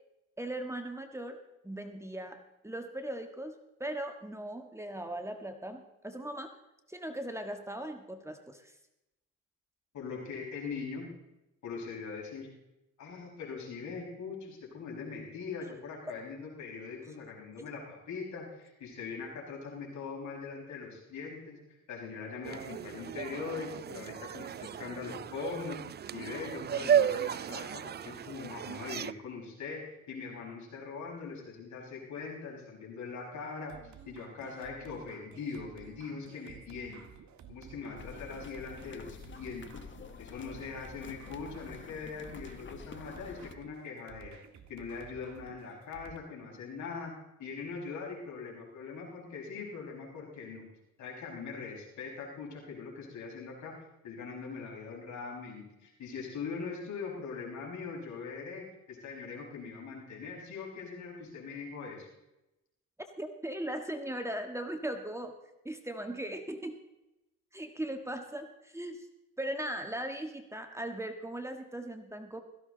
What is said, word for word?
El hermano mayor vendía los periódicos, pero no le daba la plata a su mamá, sino que se la gastaba en otras cosas. Por lo que el niño procedió a decir, ah, pero si ve, pucho, usted como es de metida, yo por acá vendiendo periódicos, agarrándome la papita, y usted viene acá a tratarme todo mal delante de los clientes, la señora ya me va a comprar un periódico, pero ahorita con este escándalo de fondo, si ve, yo vamos a vivir con usted, y mi hermano me está robando, usted sin darse cuenta, le están viendo en la cara, y yo acá sabe que ofendido, ofendido es que me tiene. ¿Cómo es que me va a tratar así delante de los clientes? Eso no se hace, me escucha, no es que vea que después está allá y estoy con una quejadera, que no le ayudan nada en la casa, que no hacen nada, y vienen a ayudar y problema, problema porque sí, problema porque no. Sabe que a mí me respeta, escucha, que yo lo que estoy haciendo acá es ganándome la vida honradamente. Y si estudio o no estudio, problema mío, yo veré. Esta señora dijo que me iba a mantener, ¿sí o qué, señor, que usted me dijo eso? Y la señora lo miró como, este man, ¿qué? ¿Qué le pasa? Pero nada, la viejita, al ver como la situación tan